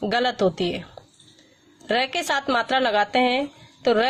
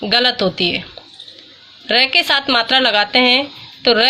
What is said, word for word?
गलत होती है। र के साथ मात्रा लगाते हैं तो र